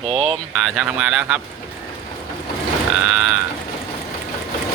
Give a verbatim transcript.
ผมอ่าช่างทำงานแล้วครับอ่า